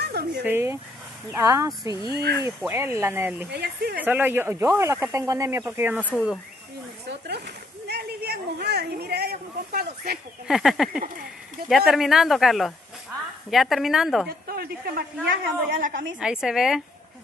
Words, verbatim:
Sí. Ah, sí, juela, Nelly. Ella sí ve. Solo yo, yo es la que tengo anemia porque yo no sudo. Y nosotros, Nelly bien mojada. Y mira, ella es un compado seco. Ya todo... terminando, Carlos. ¿Ah? Ya terminando. Yo todo el día de maquillaje ando ya en la camisa. Ahí se ve.